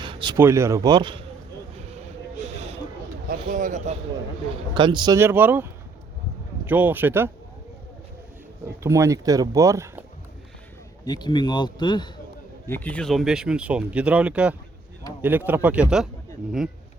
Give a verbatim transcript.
Spoiler bor. Konditsioner bormi? Jo'q o'xshaydi. Tumaniklari bor. ikki ming olti, ikki yuz o'n besh ming so'm. Gidravlika elektropaketi.